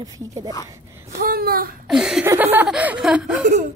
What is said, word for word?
في كده هما